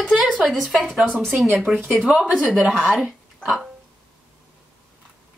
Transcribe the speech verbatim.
Jag trivs faktiskt fett bra som singel på riktigt. Vad betyder det här? Ja.